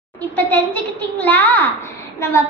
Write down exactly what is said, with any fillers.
இப்போ தெரிஞ்சுக்கிட்டீங்களா? நம்ம